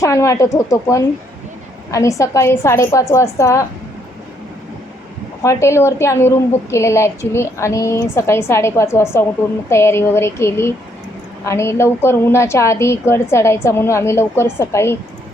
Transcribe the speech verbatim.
छान वाटत होतं. पण आम्ही सकाळी साडेपाच वाजता हॉटेलवरती आम्ही रूम बुक केलेला ॲक्च्युली, आणि सकाळी साडेपाच वाजता उठून तयारी वगैरे केली आणि लवकर उन्हाच्या आधी गड चढायचा म्हणून आम्ही लवकर सकाळी